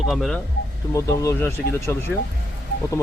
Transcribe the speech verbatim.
Kamera tüm motorumuz orijinal şekilde çalışıyor. Otomotiv